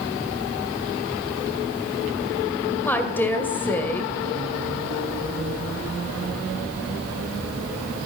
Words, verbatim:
I dare say